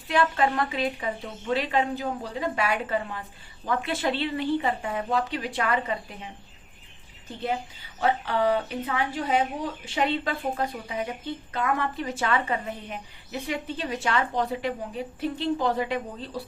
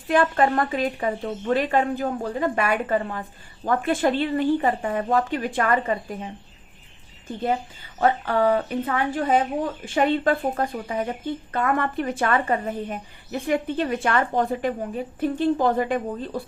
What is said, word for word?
से आप कर्मा क्रिएट करते हो। बुरे कर्म जो हम बोलते हैं ना, बैड कर्मास, वो आपके शरीर नहीं करता है, वो आपके विचार करते हैं, ठीक है। और आ, इंसान जो है वो शरीर पर फोकस होता है, जबकि काम आपके विचार कर रहे हैं। जिस व्यक्ति के विचार पॉजिटिव होंगे, थिंकिंग पॉजिटिव होगी, उस